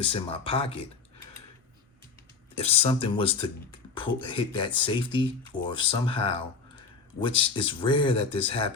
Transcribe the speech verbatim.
It's in my pocket. If something was to pull, hit that safety, or if somehow, which is rare that this happens,